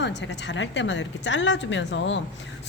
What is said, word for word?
제가 자랄 때마다 이렇게 잘라주면서